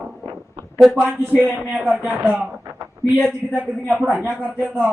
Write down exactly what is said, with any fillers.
ਤੇ ਪੰਜ ਛੇ ਐਮ ਏ ਕਰ ਜਾਂਦਾ, ਪੀ ਐਚ ਡੀ ਤੱਕ ਦੀਆਂ ਪੜ੍ਹਾਈਆਂ ਕਰ ਜਾਂਦਾ।